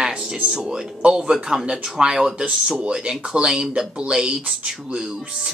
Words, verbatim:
Master Sword, overcome the trial of the sword and claim the blade's truth.